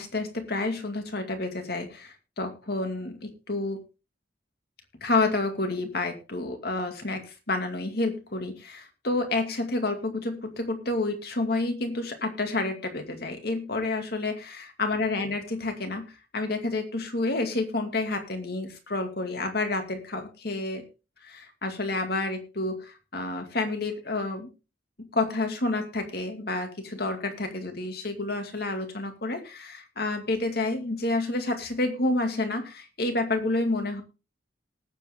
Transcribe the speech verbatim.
আসতে, আসতে প্রায় সন্ধ্যা ছয়টা বেজে যায়। তখন একটু খাওয়া-দাওয়া করি বা একটু আ স্ন্যাকস বানানোয় হেল্প করি। তো একসাথে গল্পগুজব করতে, করতে ওই সময়েই কিন্তু সা আটটা সাড়ে আটটা বেজে যায়। এরপরে আসলে আমার আর এনার্জি থাকে না। আমি দেখা যায় একটু শুয়ে সেই ফোনটাই হাতে নিই, স্ক্রল করি। আবার রাতের খাওয়া খেয়ে আসলে আবার একটু আ ফ্যামিলির আ কথা শোনার থাকে বা কিছু দরকার থাকে যদি সেগুলো আসলে আলোচনা করে আ বেডে যাই। যে আসলে সাথে, সাথে ঘুম আসে না। এই ব্যাপারগুলোই মনে হয়।